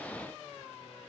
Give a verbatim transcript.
(no speech)